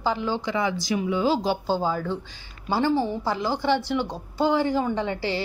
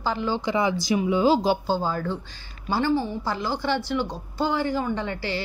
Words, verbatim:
పరలోక రాజ్యంలో గొప్పవాడు. మనము పరలోక రాజ్యంలో గొప్పవారిగా ఉండాలంటే